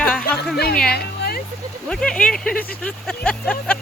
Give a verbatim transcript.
Uh, how convenient. Look at Ian.